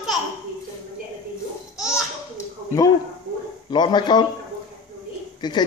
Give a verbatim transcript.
Ngủ lọt mấy con. Cái